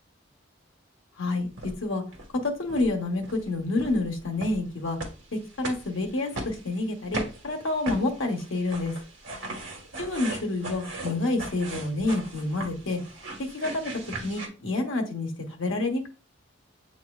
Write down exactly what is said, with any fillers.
はい、実はカタツムリやナメクジのヌルヌルした粘液は敵から滑りやすくして逃げたり体を守ったりしているんです。ジムの種類は苦い成分を粘液に混ぜて敵が食べた時に嫌な味にして食べられにく